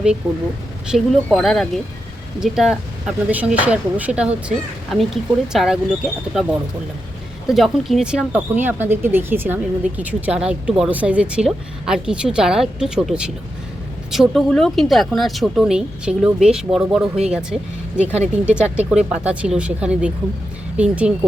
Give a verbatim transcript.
করব সেগুলো করার আগে যেটা আপনাদের সঙ্গে শেয়ার করব সেটা হচ্ছে আমি কি করে চারাগুলোকে এতটা বড় করলাম। তো যখন কিনেছিলাম তখনই আপনাদেরকে দেখিয়েছিলাম এর মধ্যে কিছু চারা একটু বড় সাইজের ছিল আর কিছু চারা একটু ছোট ছিল। ছোটোগুলোও কিন্তু এখন আর ছোট নেই, সেগুলো বেশ বড় বড় হয়ে গেছে। যেখানে তিনটে চারটে করে পাতা ছিল সেখানে দেখুন প্রিন্টিং